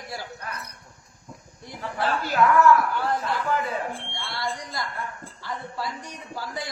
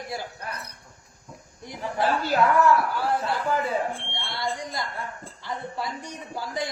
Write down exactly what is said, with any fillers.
பந்தியா சாப்பாடு அது இல்ல அது பந்தி பந்தயம்.